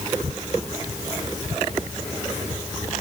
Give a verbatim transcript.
(no speech)